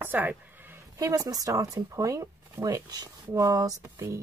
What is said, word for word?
So here was my starting point, which was the